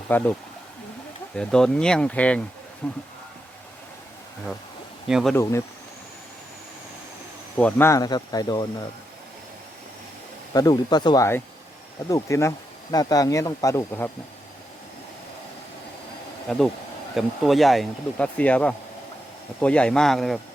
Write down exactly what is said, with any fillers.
ปลาดุกเดี๋ยวโดนแย่งแทงนะครับแย่งปลาดุกนี่ปวดมากนะครับใครโดนปลาดุกหรือปลาสวายปลาดุกที่นะหน้าตาเงี้ยต้องปลาดุกครับปลาดุกแต่ตัวใหญ่ปลาดุกรัสเซียป่ะตัวใหญ่มากเลยครับ